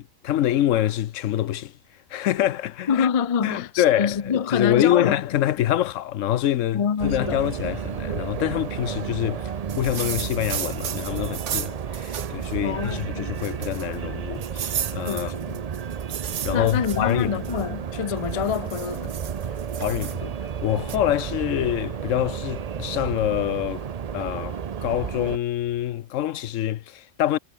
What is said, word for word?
他们的英文是全部都不行。是是，对，有很难就是我的英文还交流。可能还比他们好，然后所以呢，真嗯，的要是的。交流起来很难。然后，但他们平时就是互相都用西班牙文嘛，那他们都很自然，对，所以那时候就是会比较难融入。呃，是。然后那那你华人也慢慢的后来是怎么交到朋友的呢？华人也不多。我后来是比较是上了呃高中，高中其实。